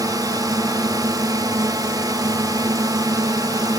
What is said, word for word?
(no speech)